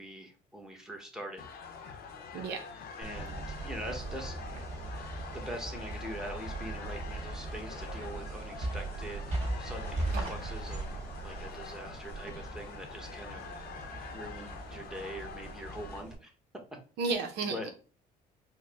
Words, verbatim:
we when we first started. Yeah. And you know, that's that's the best thing I could do to at least be in the right mental space to deal with unexpected sudden influxes of like a disaster type of thing that just kind of ruins your day or maybe your whole month. Yeah. But